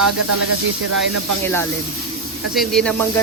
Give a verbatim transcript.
Aga talaga sisirain ng pangilalim. Kasi hindi naman